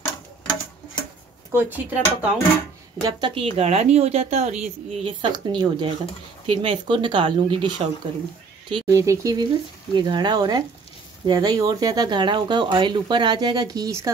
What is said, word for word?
को अच्छी तरह पकाऊंगी जब तक ये गाढ़ा नहीं हो जाता और ये ये सख्त नहीं हो जाएगा। फिर मैं इसको निकाल लूँगी, डिश आउट करूँगी। ठीक, ये देखिए व्यूअर्स, ये गाढ़ा हो रहा है, ज़्यादा ही और ज़्यादा गाढ़ा होगा, ऑयल ऊपर आ जाएगा, घी इसका